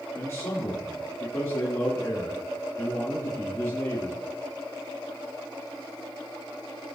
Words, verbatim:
And some went, because they loved Aaron and wanted to be his neighbor.